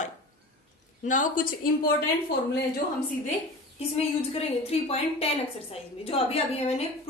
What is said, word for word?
now कुछ important फॉर्मूले हैं जो हम सीधे इसमें यूज करेंगे थ्री पॉइंट टेन एक्सरसाइज में, जो अभी अभी मैंने